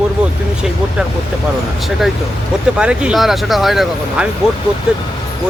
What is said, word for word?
করবো, তুমি সেই ভোটটা করতে পারো না। সেটাই তো করতে পারে কি না, না সেটা হয় না কখনো। আমি ভোট করতে